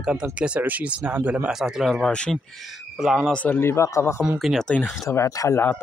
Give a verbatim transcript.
كان ثلاثة وعشرين سنة عنده لمقاس على أربعة وعشرين. والعناصر اللي باقة باقة ممكن يعطينا طبيعة الحل